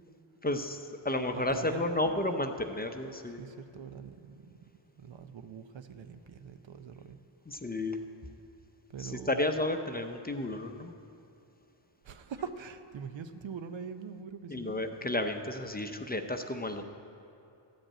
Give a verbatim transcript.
Pues a lo mejor hacerlo no, pero mantenerlo, sí. Sí, es cierto, ¿verdad? Las burbujas y la limpieza y todo ese rollo. Sí. Pero... sí estaría suave tener un tiburón, ¿no? ¿Te imaginas un tiburón ahí en el muro? Y luego que le avientes así chuletas como a los